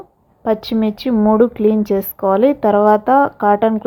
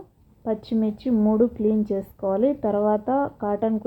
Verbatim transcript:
పచ్చిమిర్చి మూడు క్లీన్ చేసుకోవాలి. తర్వాత కాటన్